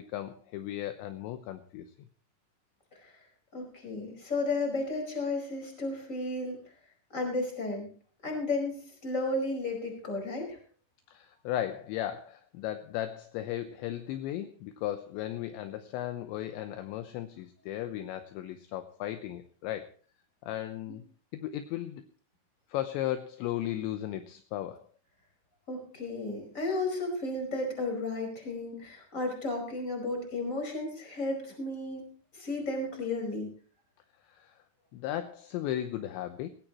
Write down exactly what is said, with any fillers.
become heavier and more confusing. Okay, so the better choice is to feel, understand, and then slowly let it go, right? Right, yeah, that that's the he- healthy way, because when we understand why an emotion is there, we naturally stop fighting it, right? And it wi- it will d- for sure slowly loosen its power. Okay, I also feel that a writing or talking about emotions helps me see them clearly. That's a very good habit.